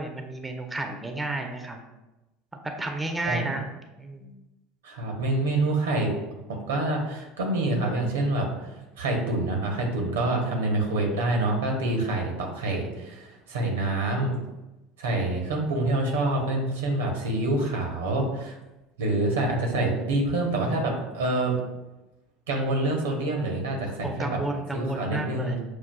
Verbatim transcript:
เนี่ยมันมีเมนูไข่ง่ายๆไหมครับแบบทำง่ายๆนะอืมครับเมนเมนูไข่ผมก็ก็มีครับอย่างเช่นแบบไข่ตุ๋นนะครับไข่ตุ๋นก็ทำในไมโครเวฟได้เนาะก็ตีไข่ตอกไข่ใส่น้ำใส่เครื่องปรุงที่เราชอบเป็นเช่นแบบซีอิ๊วขาวหรือใส่อาจจะใส่ดีเพิ่มแต่ว่าถ้าแบบเออกังวลเรื่องโซเดียมหรือก็อาจจะใส่ผมกังแค่แบบวลกังวลซีอิ๊วขาวนิดนึง มากเลย